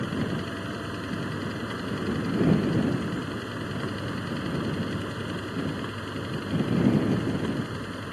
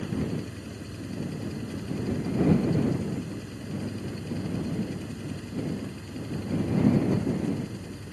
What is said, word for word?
(no speech)